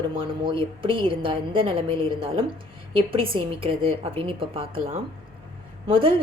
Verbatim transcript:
வருமானமோ எப்படி இருந்தால் எந்த நிலைமையில் இருந்தாலும் எப்படி சேமிக்கிறது அப்படின்னு இப்போ பார்க்கலாம். முதல்